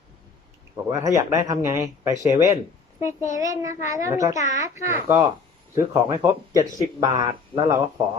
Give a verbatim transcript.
บอกว่าถ้าอยากได้ทำไงไปเซเว่นไปเซเว่นนะคะแล้วมีการ์ดค่ะแล้วก็ซื้อของให้ครบเจ็ดสิบบาทแล้วเราก็ขอ